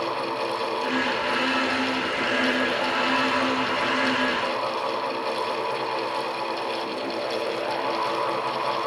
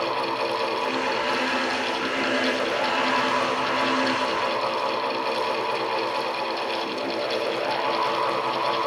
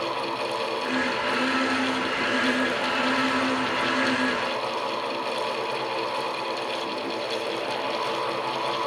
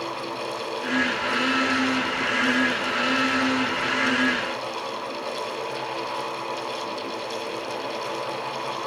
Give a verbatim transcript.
(no speech)